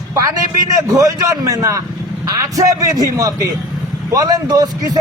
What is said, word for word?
পানি বিনে ঘোল জন্মে না, আছে বিধি মতে। বলেন দোষ কিসে?